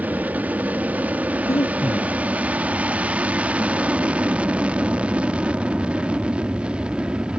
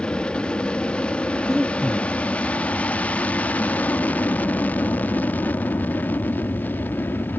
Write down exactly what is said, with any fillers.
(no speech)